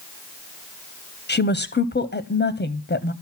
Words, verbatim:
She must scruple at nothing that